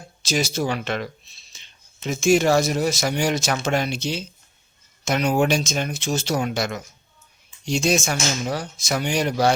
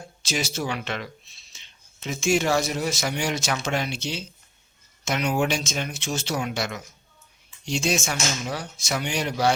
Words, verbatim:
చేస్తూ ఉంటాడు. ప్రతి రాజులు సమూయేలు చంపడానికి తనను ఓడించడానికి చూస్తూ ఉంటారు. ఇదే సమయంలో సమూయేలు భార్య